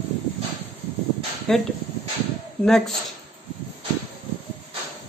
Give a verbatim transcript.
hit next.